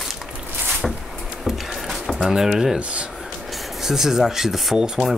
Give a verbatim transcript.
And there it is. So this is actually the fourth one I've